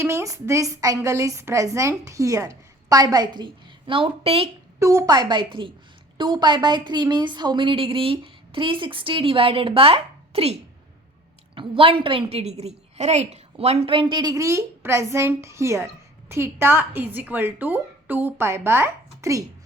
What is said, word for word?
means this angle is present here, pi by three. Now take two pi by three. two pi by three means how many degree? three hundred sixty divided by three. one hundred twenty degree, right? one hundred twenty degree present here. Theta is equal to two pi by three.